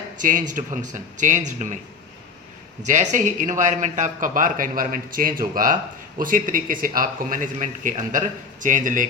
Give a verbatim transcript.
changed function, changed में जैसे ही environment आपका बाहर का इन्वायरमेंट चेंज होगा उसी तरीके से आपको मैनेजमेंट के अंदर चेंज लेके